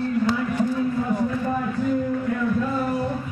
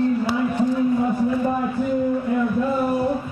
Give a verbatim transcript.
nineteen must win by two, ergo